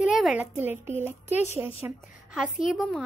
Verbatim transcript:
വെള്ളത്തിലിട്ട് ഇളക്കിയ ശേഷം ഹസീബ്